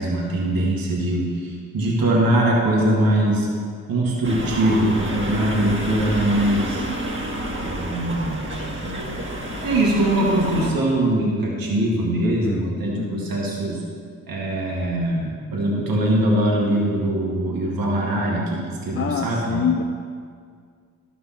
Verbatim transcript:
uma tendência de, de tornar a coisa mais construtiva, de tornar a leitura mais... É isso, como uma construção educativa mesmo, até de processos... É, por exemplo, eu estou lendo agora o livro do Yuval Harari, aquele que escreveu Ah, sim. Sapiens.